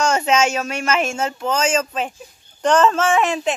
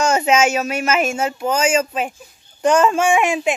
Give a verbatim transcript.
O sea, yo me imagino el pollo, pues. De todos modos, gente,